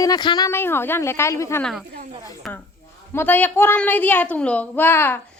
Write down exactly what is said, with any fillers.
ना खाना नहीं हो जान ले, काल भी खाना हो। हाँ मतलब एक और आम नहीं दिया है तुम लोग, वाह।